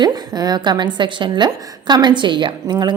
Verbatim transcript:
Comment സെക്ഷനിൽ comment ചെയ്യുക. നിങ്ങൾ